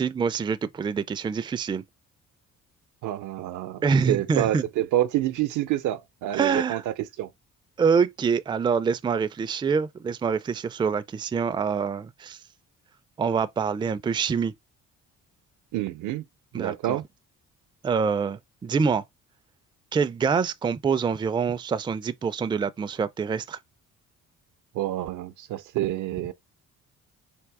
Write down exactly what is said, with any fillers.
Moi aussi, je vais te poser des questions difficiles. Ah, c'est pas, c'était pas aussi difficile que ça. Allez, réponds à ta question. Ok, alors laisse-moi réfléchir. Laisse-moi réfléchir sur la question. Euh, on va parler un peu chimie. Mhm, D'accord. d'accord. Euh, dis-moi, quel gaz compose environ soixante-dix pour cent de l'atmosphère terrestre? Bon, ça c'est